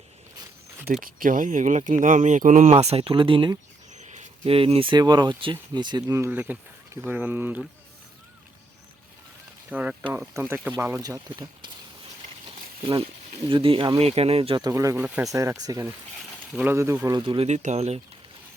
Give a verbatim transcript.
দেখি কী হয়। এগুলো কিন্তু আমি এখনও মাছায় তুলে দিই না, এই নিচে বড় হচ্ছে। নিচে দুন্দুল দেখেন কী পরিমাণ দুন্দুল। এটা একটা অত্যন্ত একটা ভালো জাত। এটা যদি আমি এখানে যতগুলো এগুলো ফেঁসায় রাখছি এখানে, এগুলো যদি উপরে তুলে দিই তাহলে